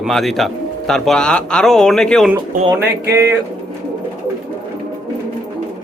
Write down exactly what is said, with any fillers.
মাদিটা। তারপর আরো অনেকে অনেকে